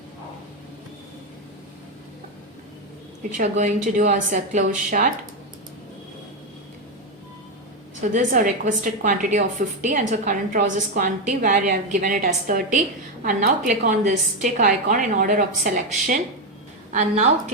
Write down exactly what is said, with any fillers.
which we are going to do as a close shot. So this is a requested quantity of fifty, and so current process quantity where I have given it as thirty. And now click on this tick icon in order of selection, and now